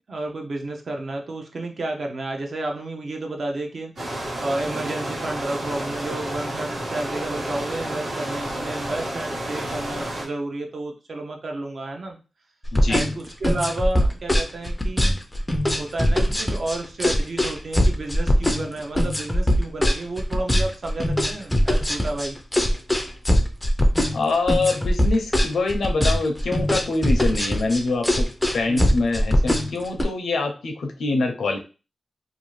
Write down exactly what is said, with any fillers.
अगर कोई बिज़नेस करना है तो उसके लिए क्या करना है? जैसे आपने मुझे ये तो बता दिया कि अ, इमरजेंसी फंड रखो अपने जो वन टाइम सैलरी का बचाओगे इन्वेस्ट करने के लिए इन्वेस्ट एंड सेव करना ज़रूरी है, तो वो तो चलो मैं कर लूँगा, है ना? जी। एंड उसके अलावा क्या कहते हैं कि होता है ना कि कुछ और स्ट्रैटेजीज़ होती हैं कि बिज़नेस क्यों करना है, मतलब बिज़नेस क्यों करना है, वो थोड़ा मुझे आप समझा सकते हैं एज़ छोटा भाई? अ, बिज़नेस वही ना बताऊँ क्यों का कोई रीज़न नहीं है। मैंने जो आपको फ्रेंड्स में ऐसे क्यों तो ये आपकी खुद की इनर क्वालिटी